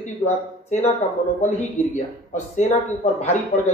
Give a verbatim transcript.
के बाद सेना का मनोबल ही गिर गया और सेना के ऊपर भारी पड़ गई